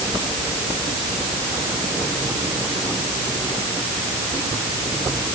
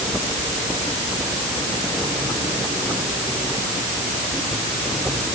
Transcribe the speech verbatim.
(no speech)